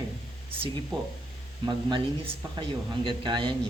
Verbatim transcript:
Sige po, magmalinis pa kayo hanggat kaya niyo.